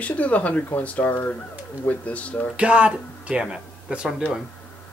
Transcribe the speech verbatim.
You should do the hundred coin star with this star. God damn it. That's what I'm doing.